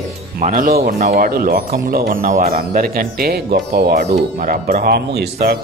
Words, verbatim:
మనలో ఉన్నవాడు లోకంలో ఉన్న వారందరికంటే గొప్పవాడు. మరి అబ్రహాము, ఇస్సాకు